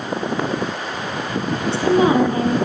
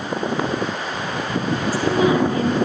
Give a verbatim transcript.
What's the matter, baby?